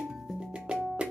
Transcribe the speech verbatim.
(no speech)